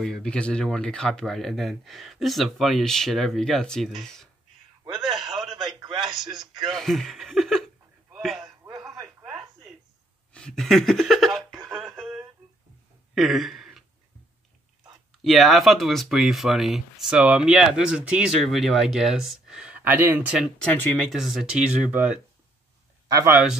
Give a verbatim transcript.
you because they don't want to get copyrighted. And then this is the funniest shit ever. You gotta see this. Where the hell did my grasses go? Bruh, where are my grasses? Not good. Yeah, I thought that was pretty funny. So um, yeah, this is a teaser video, I guess. I didn't intentionally make this as a teaser, but I thought it was